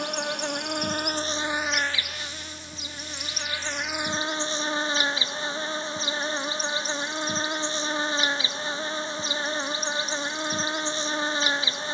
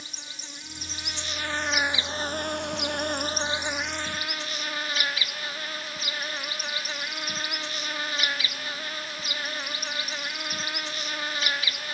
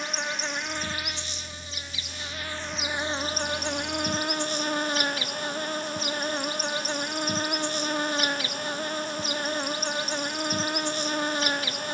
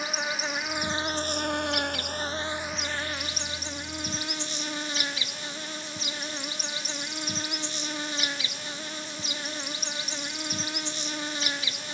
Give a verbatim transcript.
(no speech)